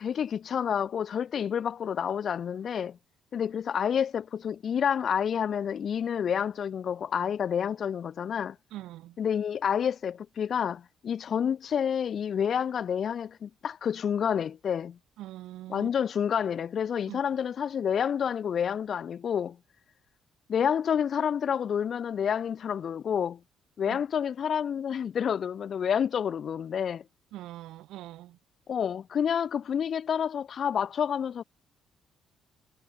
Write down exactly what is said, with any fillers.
되게 귀찮아하고 절대 이불 밖으로 나오지 않는데 근데 그래서 아이에스에프 보통 E랑 I 하면은 E는 외향적인 거고 I가 내향적인 거잖아. 음. 근데 이 아이에스에프피가 이 전체 이 외향과 내향의 딱 그 중간에 있대. 음. 완전 중간이래. 그래서 이 사람들은 사실 내향도 아니고 외향도 아니고 내향적인 사람들하고 놀면은 내향인처럼 놀고 외향적인 사람들하고 놀면은 외향적으로 노는데 음, 음. 어, 그냥 그 분위기에 따라서 다 맞춰가면서